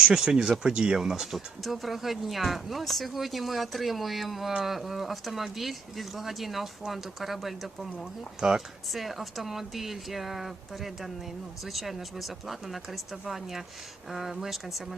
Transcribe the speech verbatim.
Що сьогодні за подія у нас тут? Доброго дня. Ну, сьогодні ми отримуємо автомобіль від благодійного фонду «Корабель допомоги». Так. Це автомобіль переданий, ну, звичайно ж, безоплатно на користування мешканцями